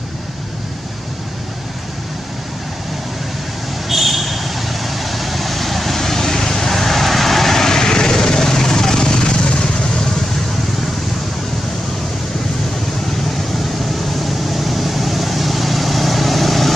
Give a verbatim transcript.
(no speech)